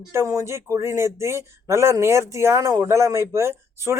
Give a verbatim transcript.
முட்டை மூஞ்சி, குழி நெத்தி, நல்ல நேர்த்தியான உடலமைப்பு, சுடு